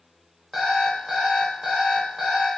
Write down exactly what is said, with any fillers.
(no speech)